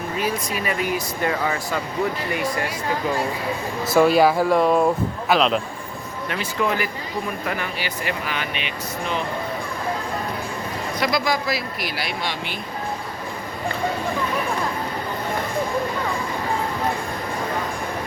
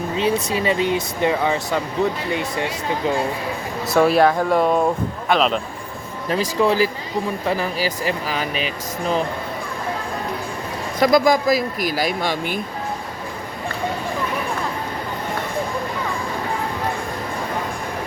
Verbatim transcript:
Real sceneries, there are some good places to go. So yeah, hello. Hello. Namiss ko ulit pumunta ng S M Annex, no? Sa baba pa yung kilay, mami.